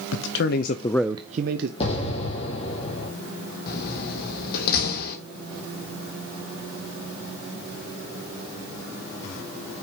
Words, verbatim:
At the turnings of the road, he made his...